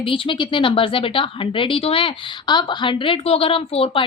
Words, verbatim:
बीच में कितने नंबर्स हैं बेटा, हंड्रेड ही तो है। अब हंड्रेड को अगर हम फोर पार्ट